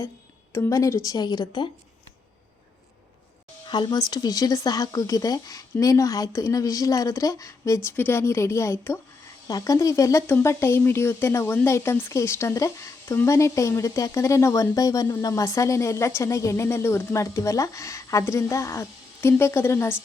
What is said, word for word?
ತುಂಬಾ ರುಚಿಯಾಗಿರುತ್ತೆ. ಆಲ್ಮೋಸ್ಟ್ ವಿಜಿಲು ಸಹ ಕೂಗಿದೆ, ಇನ್ನೇನೋ ಆಯಿತು. ಇನ್ನು ವಿಜಿಲ್ ಆರಿದ್ರೆ ವೆಜ್ ಬಿರಿಯಾನಿ ರೆಡಿ ಆಯಿತು. ಯಾಕಂದರೆ ಇವೆಲ್ಲ ತುಂಬ ಟೈಮ್ ಹಿಡಿಯುತ್ತೆ. ನಾವು ಒಂದು ಐಟಮ್ಸ್ಗೆ ಇಷ್ಟಂದರೆ ತುಂಬಾ ಟೈಮ್ ಹಿಡಿಯುತ್ತೆ. ಯಾಕಂದರೆ ನಾವು ಒನ್ ಬೈ ಒನ್ ನಾವು ಮಸಾಲೆನೆಲ್ಲ ಚೆನ್ನಾಗಿ ಎಣ್ಣೆಯಲ್ಲಿ ಹುರಿದು ಮಾಡ್ತೀವಲ್ಲ, ಅದರಿಂದ ತಿನ್ನಬೇಕಾದ್ರೂ ಅಷ್ಟೇ